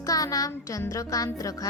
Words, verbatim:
उसका नाम चंद्रकांत रखा